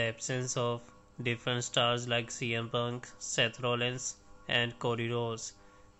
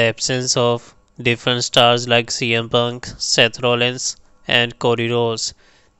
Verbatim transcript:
absence of different stars like C M Punk, Seth Rollins, and Cody Rhodes.